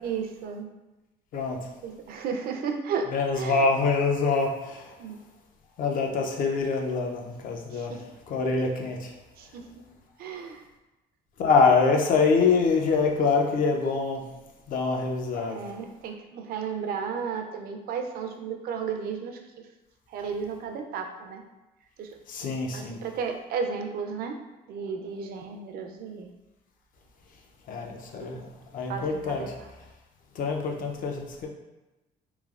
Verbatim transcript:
Isso. Pronto. Menos mal, menos mal. Ela deve estar se revirando lá na casa dela, com a orelha quente. Tá, essa aí já é claro que é bom dar uma revisada. É, tem que relembrar também quais são os micro-organismos que realizam cada etapa, né? Sim, sim. Para ter exemplos, né? De, de gêneros e... É, isso é, é importante. Então é importante que a gente